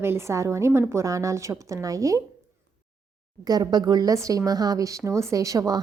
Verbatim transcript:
వెలిసారు అని మన పురాణాలు చెప్తున్నాయి. గర్భగుడిలో శ్రీ మహావిష్ణువు శేషవాహనం